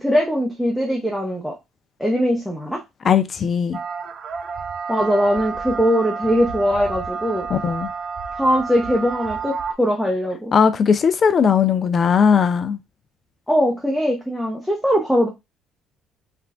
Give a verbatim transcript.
드래곤 길들이기라는 거 애니메이션 알아? 알지. 맞아, 나는 그거를 되게 좋아해가지고 어. 다음 주에 개봉하면 꼭 보러 가려고. 아, 그게 실사로 나오는구나. 어, 그게 그냥 실사로 바로